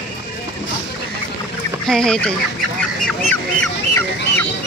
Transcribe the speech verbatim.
হ্যাঁ হ্যাঁ এটাই।